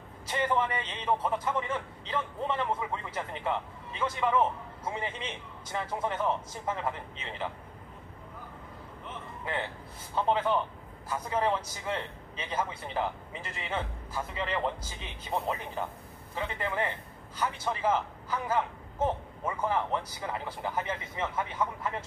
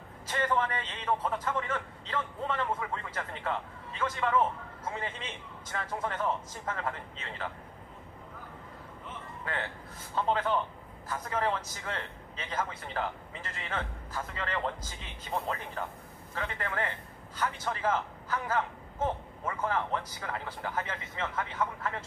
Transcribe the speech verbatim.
최소한의 예의도 걷어차버리는 이런 오만한 모습을 보이고 있지 않습니까? 이것이 바로 국민의힘이 지난 총선에서 심판을 받은 이유입니다. 네, 헌법에서 다수결의 원칙을 얘기하고 있습니다. 민주주의는 다수결의 원칙이 기본 원리입니다. 그렇기 때문에 합의 처리가 항상 꼭 옳거나 원칙은 아닌 것입니다. 합의할 수 있으면 합의하면